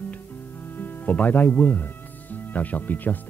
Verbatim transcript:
For by thy words thou shalt be justified.